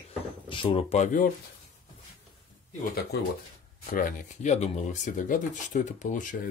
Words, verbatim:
шуруповерт и вот такой вот краник. Я думаю, вы все догадываетесь, что это получается.